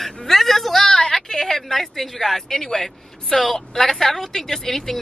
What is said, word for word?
This is why I can't have nice things, you guys. Anyway, so like I said, I don't think there's anything